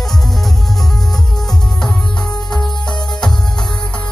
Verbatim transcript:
(no speech)